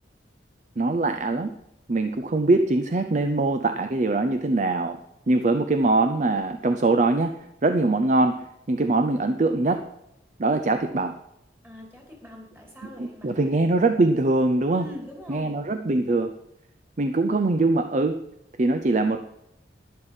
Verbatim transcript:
Nó lạ lắm, mình cũng không biết chính xác nên mô tả cái điều đó như thế nào. Nhưng với một cái món mà trong số đó nhá, rất nhiều món ngon, nhưng cái món mình ấn tượng nhất đó là cháo thịt bằm. À, cháo thịt bằm, tại sao lại Bởi vì bạn nghe nó rất bình thường, đúng không? ừm, đúng rồi. Nghe nó rất bình thường. Mình cũng không hình dung mà, ừ, thì nó chỉ là một